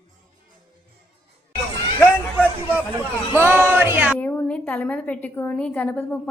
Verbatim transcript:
దేవుణ్ణి తల మీద పెట్టుకొని గణపతి